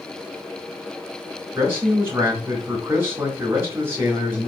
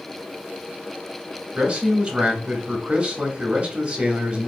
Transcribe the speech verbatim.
Dressing was rapid, for Chris, like the rest of the sailors,